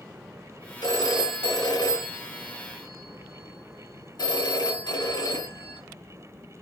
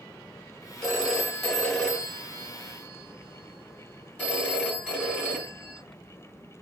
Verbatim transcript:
(no speech)